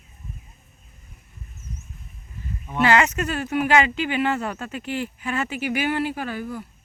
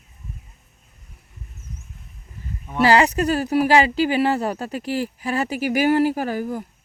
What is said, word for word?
না আজকে যদি তুমি গাড়ি টিপে না যাও তাতে কি হের হাতে কি বেইমানি করা হইব?